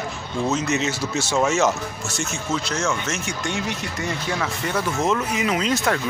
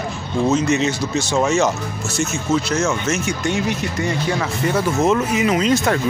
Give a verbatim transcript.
o endereço do pessoal aí, ó. Você que curte aí, ó, vem que tem, vem que tem aqui é na Feira do Rolo e no Instagram.